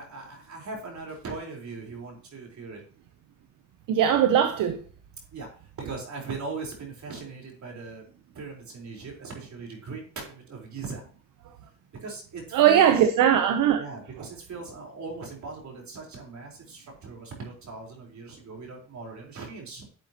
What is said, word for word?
I, I have another point of view if you want to hear it. Yeah, I would love to. Yeah, because I've been always been fascinated by the pyramids in Egypt, especially the Great Pyramid of Giza, because it Oh yeah, feels Giza. Uh-huh. yeah, because it feels uh, almost impossible that such a massive structure was built thousands of years ago without modern machines.